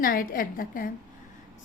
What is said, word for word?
night at the camp.